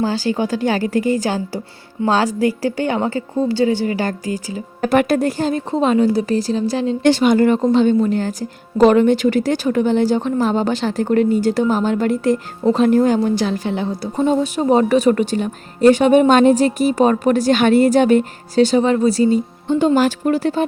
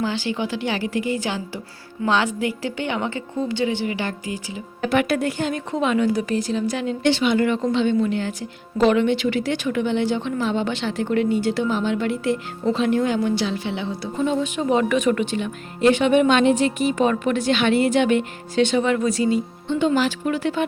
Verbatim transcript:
মা সেই কথাটি আগে থেকেই জানতো। মাছ দেখতে পেয়ে আমাকে খুব জোরে জোরে ডাক দিয়েছিল। ব্যাপারটা দেখে আমি খুব আনন্দ পেয়েছিলাম জানেন, বেশ ভালো রকমভাবে মনে আছে। গরমের ছুটিতে ছোটোবেলায় যখন মা বাবা সাথে করে নিয়ে যেত মামার বাড়িতে, ওখানেও এমন জাল ফেলা হতো। তখন অবশ্য বড্ড ছোট ছিলাম, এসবের মানে যে কি পরপর যে হারিয়ে যাবে সেসব আর বুঝিনি। এখন তো মাছ কুড়োতে পার